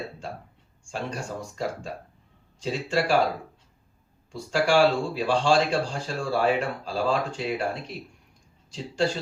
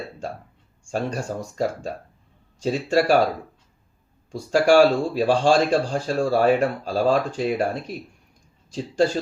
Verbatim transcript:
సంఘ సంస్కర్త, చరిత్రకారుడు. పుస్తకాలు వ్యవహారిక భాషలో రాయడం అలవాటు చేయడానికి చిత్తశుద్ధి